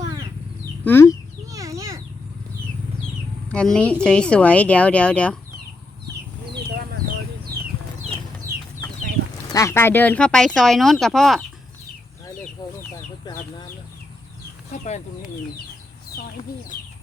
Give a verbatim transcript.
อืมเนี่ยเนี่ยอันนี้สวยๆเดี๋ยวเดี๋ยวเดี๋ยวไปไปเดินเข้าไปซอยโน้นกับพ่อไปเลยเข้าไปเขาจะอาบน้ำแล้วเข้าไปตรงนี้ซอยที่